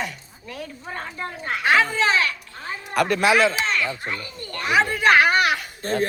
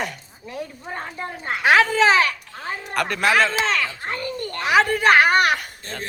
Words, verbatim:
night பூரா ஆடுறாங்க ஆடுற அப்படி மேல ஆடுடா